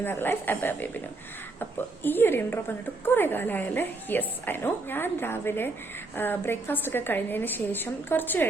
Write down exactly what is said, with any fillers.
Life അബ ബേബിനു. അപ്പോൾ ഈ ഒരു ഇൻട്രോ പറഞ്ഞിട്ട് കുറെ കാലമായല്ലേ? Yes I know. ഞാൻ രാവിലെ ബ്രേക്ക്ഫാസ്റ്റ് ഒക്കെ കഴിഞ്ഞതിന് ശേഷം കുറച്ച്